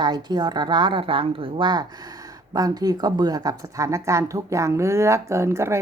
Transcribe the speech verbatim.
ใจที่ระร้าระรังหรือว่าบางทีก็เบื่อกับสถานการณ์ทุกอย่างเหลือเกินก็เลย